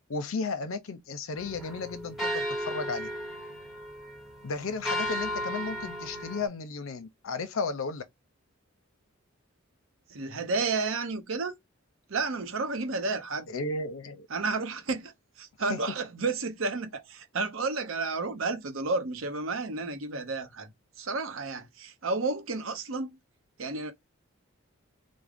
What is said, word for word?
وفيها اماكن اثريه جميله جدا تقدر تتفرج عليها. ده غير الحاجات اللي انت كمان ممكن تشتريها من اليونان، عارفها ولا اقول لك؟ الهدايا يعني وكده؟ لا انا مش هروح اجيب هدايا لحد، إيه انا هروح هروح اتبسط. انا انا بقول لك انا هروح ب ألف دولار، مش هيبقى معايا ان انا اجيب هدايا لحد الصراحه يعني. او ممكن اصلا يعني